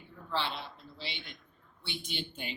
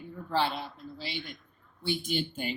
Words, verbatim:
you were brought up and the way that we did things.